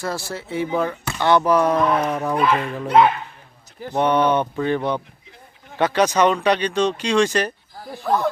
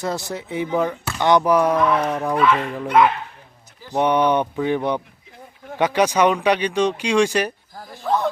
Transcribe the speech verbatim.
আছে এইবার আবার আউট হয়ে গেল। বাপ রে বাপ কাকা, সাউন্ডটা কিন্তু কি হয়েছে?